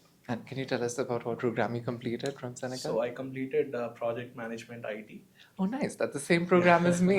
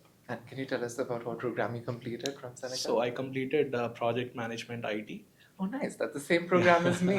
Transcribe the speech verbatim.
And can you tell us about what program you completed from Seneca? So I completed uh, project management I T. Oh, nice. That's the same program as me.